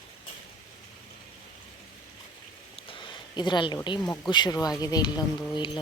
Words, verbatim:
ಇದರಲ್ಲಿ ನೋಡಿ ಮೊಗ್ಗು ಶುರುವಾಗಿದೆ, ಇಲ್ಲೊಂದು ಇಲ್ಲೊಂದು